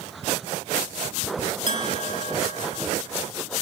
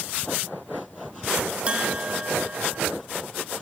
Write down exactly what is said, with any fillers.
(no speech)